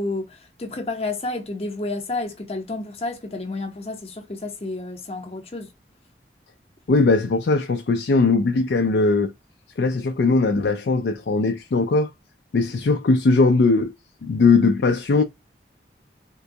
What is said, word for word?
faut te préparer à ça et te dévouer à ça. Est-ce que tu as le temps pour ça? Est-ce que tu as les moyens pour ça? C'est sûr que ça, c'est euh, c'est encore autre chose. Oui, bah, c'est pour ça, je pense qu'aussi on oublie quand même le. Parce que là, c'est sûr que nous, on a de la chance d'être en études encore, mais c'est sûr que ce genre de, de, de passion,